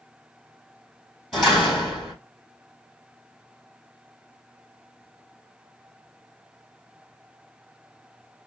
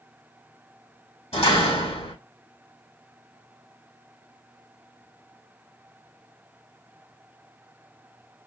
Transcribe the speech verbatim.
(no speech)